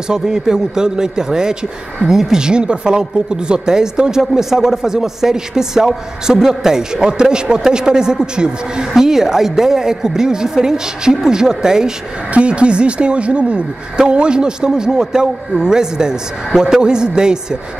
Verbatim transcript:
O pessoal vem me perguntando na internet, me pedindo para falar um pouco dos hotéis, então a gente vai começar agora a fazer uma série especial sobre hotéis, hotéis, hotéis para executivos. E a ideia é cobrir os diferentes tipos de hotéis que, que existem hoje no mundo. Então hoje nós estamos num hotel residence, um hotel residência.